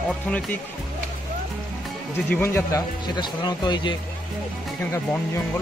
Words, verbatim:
অর্থনৈতিক যে জীবনযাত্রা সেটা সাধারণত এই যে এখানকার বন জঙ্গল